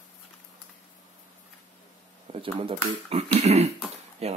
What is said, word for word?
Cuman tapi yang